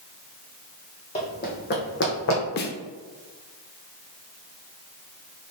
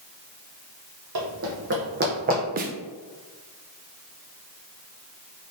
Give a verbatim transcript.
(no speech)